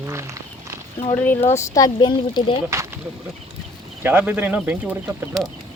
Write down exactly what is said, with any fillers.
ನೋಡ್ರಿ ಲೋಸ್ಟ್ ಆಗಿ ಬೆಂದು ಬಿಟ್ಟಿದೆ. ಕೆಳ ಬಿದ್ರೆ ಇನ್ನೂ ಬೆಂಕಿ ಉರಿತತ್ತೆ ಬಿಡು.